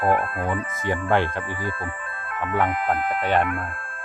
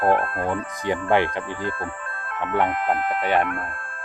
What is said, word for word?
พอโหนเขียนใบครับอยู่ที่ผมกำลังปั่นจักรยานมา